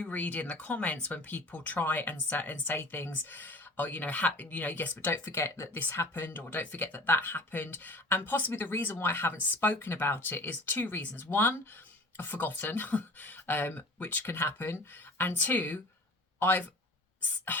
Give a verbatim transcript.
read in the comments when people try and say, and say things, oh, you know, ha you know, yes, but don't forget that this happened, or don't forget that that happened. And possibly the reason why I haven't spoken about it is two reasons. One, I've forgotten, um, which can happen. And two, I've